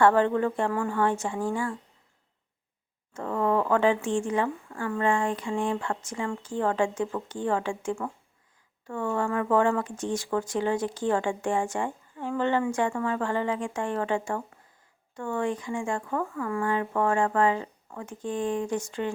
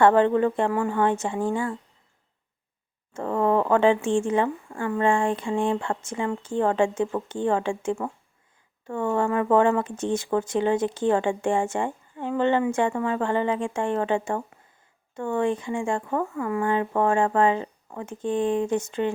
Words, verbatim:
খাবারগুলো কেমন হয় জানি না, তো অর্ডার দিয়ে দিলাম। আমরা এখানে ভাবছিলাম কি অর্ডার দেব কি অর্ডার দেব তো আমার বর আমাকে জিজ্ঞেস করছিল যে কি অর্ডার দেওয়া যায়। আমি বললাম যা তোমার ভালো লাগে তাই অর্ডার দাও। তো এখানে দেখো আমার বর আবার ওদিকে রেস্টুরেন্ট